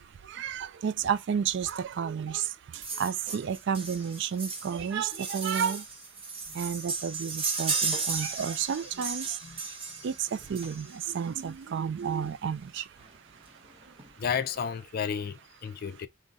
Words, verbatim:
It's often just the colors. I see a combination of colors that I love, and that will be the starting point, or sometimes it's a feeling, a sense of calm or energy. That sounds very intuitive.